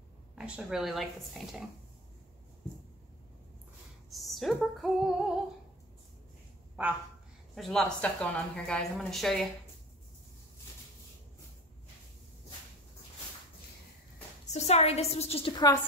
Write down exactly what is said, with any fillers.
I actually really like this painting. Super cool. Wow, there's a lot of stuff going on here, guys. I'm gonna show you. So sorry, this was just a process.